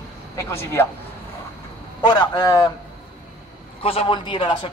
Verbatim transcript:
e così via. Ora, eh, cosa vuol dire la seconda?